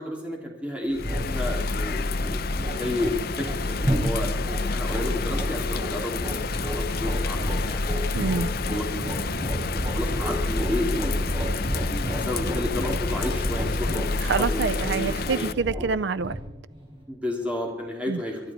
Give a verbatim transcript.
بس هنا كان فيها إيه، فيها زي فكرة إن هو إحنا أولادنا دلوقتي عشان نقرّبهم إمم. هو خلاص عارف إن إيه السبب التالت ده برضه ضعيف شوية مش واخد خلاص هي هيختفي كده، كده مع الوقت. بالضبط، نهايته هيختفي.